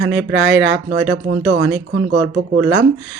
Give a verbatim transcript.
এখানে প্রায় রাত নয়টা পর্যন্ত অনেকক্ষণ গল্প করলাম।